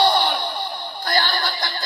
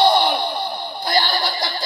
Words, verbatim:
Kaya